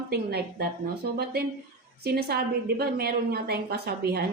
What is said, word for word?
something like that, no? So, but then, sinasabi, di ba, meron nga tayong kasabihan,